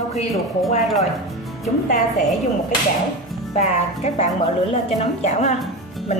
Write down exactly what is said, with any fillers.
Sau khi luộc khổ qua rồi, chúng ta sẽ dùng một cái chảo và các bạn mở lửa lên cho nóng chảo ha. Mình